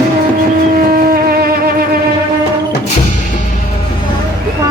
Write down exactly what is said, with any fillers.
(no speech)